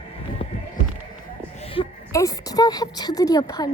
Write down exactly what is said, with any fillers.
Eskiden hep çadır yaparlar.